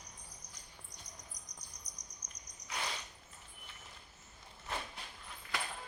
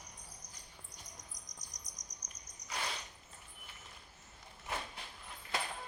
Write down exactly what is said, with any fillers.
(no speech)